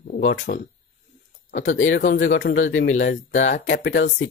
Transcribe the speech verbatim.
গঠন, অর্থাৎ এরকম যে গঠনটা যদি মিলায়, দ্য ক্যাপিটাল সিটি